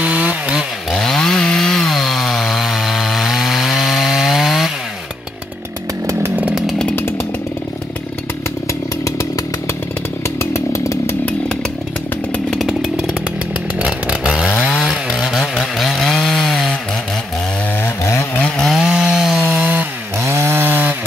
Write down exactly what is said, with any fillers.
(no speech)